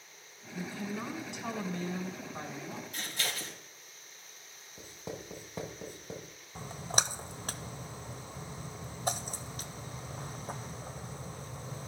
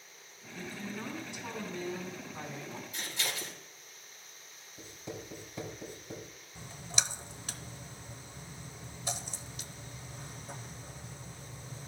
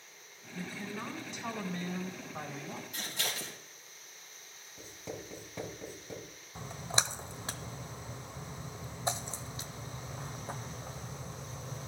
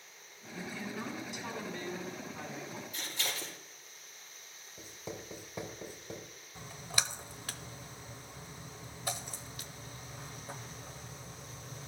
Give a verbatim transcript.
You cannot tell a man by what.